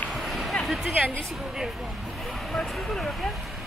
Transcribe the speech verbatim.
저쪽에 앉으시고 우리 여기. 엄마 출구를 이렇게?